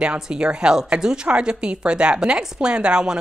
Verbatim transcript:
down to your health. I do charge a fee for that. But the next plan that I want to